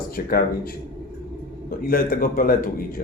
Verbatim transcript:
ciekawić, no ile tego peletu idzie.